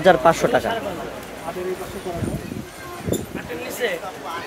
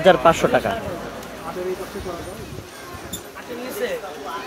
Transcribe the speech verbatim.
হাজার পাঁচশো টাকা।